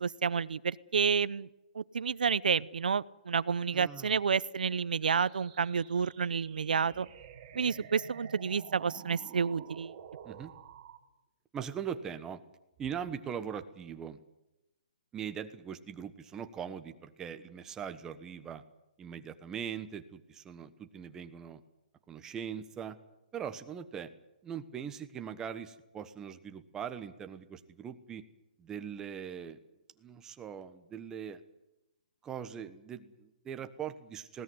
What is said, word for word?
spostiamo lì, perché, mhmm, ottimizzano i tempi, no, una comunicazione Mh. può essere nell'immediato, un cambio turno nell'immediato, quindi su questo punto di vista possono essere utili. Mh-mh. Ma secondo te, no, in ambito lavorativo, mi hai detto che questi gruppi sono comodi perché il messaggio arriva immediatamente, tutti sono tutti ne vengono a conoscenza, però secondo te non pensi che magari si possono sviluppare all'interno di questi gruppi delle non so, delle cose, de dei rapporti di socia